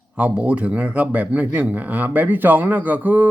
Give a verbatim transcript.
เฮาบ่ถึงนะครับแบบนึงอ่าแบบที่สองนั่นก็คือ